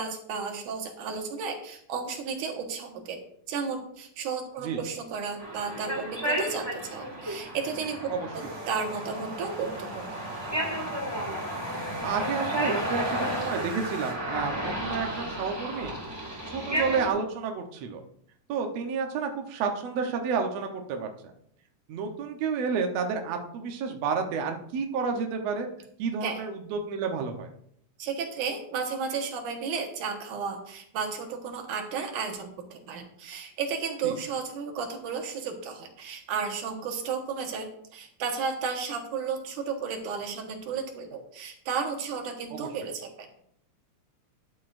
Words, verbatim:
কাজ বা সহজ আলোচনায় অংশ নিতে উৎসাহ দেন। যেমন সহজ কোনো জি। প্রশ্ন করা বা তার অভিজ্ঞতা জানতে চাওয়া। এতে তিনি বুঝবেন তার মতামতটাও গুরুত্বপূর্ণ। আগে আসলে ইতিহাসের সময় দেখেছিলাম আ কখনো একজন সহকর্মী ছোট দলে আলোচনা করছিল। তো তিনি আছে না খুব স্বাচ্ছন্দ্যের সাথেই আলোচনা করতে পারছেন। নতুন কেউ এলে তাদের আত্মবিশ্বাস বাড়াতে আর কি করা যেতে পারে? কি হ্যাঁ, ধরনের উদ্যোগ নিলে ভালো হয়? সেক্ষেত্রে মাঝে মাঝে সবাই মিলে চা খাওয়া বা ছোট কোনো আড্ডার আয়োজন করতে পারেন। এতে কিন্তু জি। সহজভাবে কথা বলার সুযোগটা হয় আর সংকোচটাও কমে যায়। তাছাড়া তার সাফল্য ছোট করে দলের সামনে তুলে ধরলেও তার উৎসাহটা কিন্তু বেড়ে অবশ্যই। যাবে।